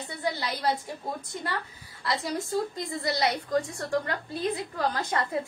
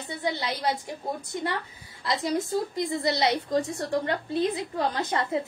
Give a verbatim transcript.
পিসেসের live আজকে করছি না, আজকে আমি স্যুট পিসেসের লাইভ করছি। সো তোমরা প্লিজ একটু আমার সাথে